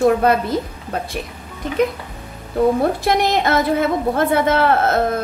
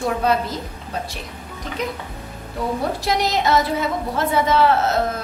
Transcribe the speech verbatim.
शोरबा भी बचे। ठीक है, तो मुर्ग चने जो है वो बहुत ज़्यादा